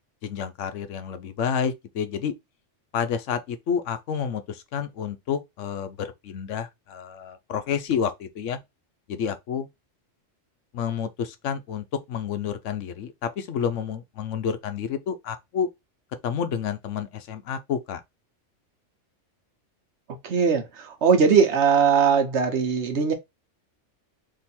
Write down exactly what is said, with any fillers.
jenjang karir yang lebih baik gitu ya. Jadi pada saat itu aku memutuskan untuk, eee, berpindah, eee, profesi waktu itu ya. Jadi aku memutuskan untuk mengundurkan diri, tapi sebelum memu mengundurkan diri tuh aku ketemu dengan teman S M A-ku, Kak. Oke. Oh jadi, eee, dari ininya